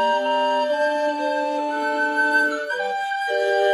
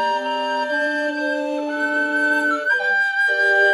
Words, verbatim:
(no speech)